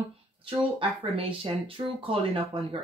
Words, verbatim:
through affirmation, through calling upon your